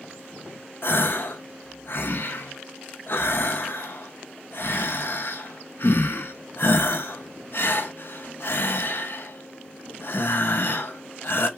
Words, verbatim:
(no speech)